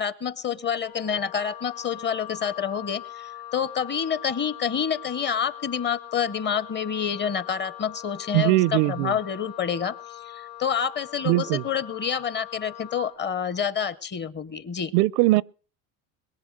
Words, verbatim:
नकारात्मक सोच वालों के न नकारात्मक सोच वालों के साथ रहोगे, तो कभी न कहीं, कहीं न कहीं आपके दिमाग प दिमाग में भी ये जो नकारात्मक सोच है, जी, उसका जी, जी। प्रभाव ज़रूर पड़ेगा। तो आप ऐसे लोगों से बिल्कुल। थोड़ा दूरियाँ बना के रखें तो अ, ज़्यादा अच्छी रहोगी। जी। बिल्कुल, मैं